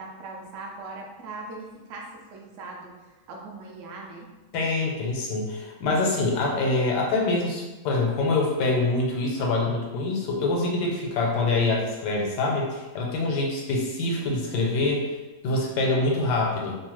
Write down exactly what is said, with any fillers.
para usar agora para verificar se foi usado alguma I A, né? Tem, tem sim. Mas assim, a- é, até mesmo, se- por exemplo, como eu pego muito isso, trabalho muito com isso, eu consigo identificar quando é a I A que escreve, sabe? Ela tem um jeito específico de escrever que você pega muito rápido.